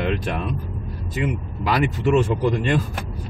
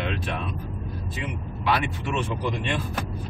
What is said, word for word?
열장 지금 많이 부드러워졌거든요.